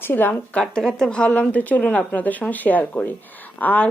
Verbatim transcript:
ছিলাম কাটতে কাটতে ভাবলাম তো চলুন আপনাদের সঙ্গে শেয়ার করি। আর